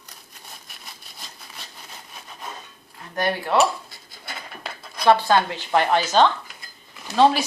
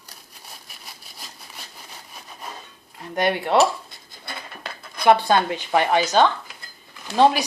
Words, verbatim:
And there we go. Club sandwich by Isa. Normally